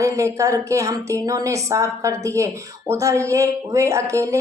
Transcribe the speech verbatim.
लेकर के हम तीनों ने साफ कर दिए। उधर ये वे अकेले